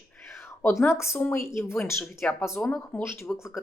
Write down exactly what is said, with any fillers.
Однак суми і в інших діапазонах можуть викликати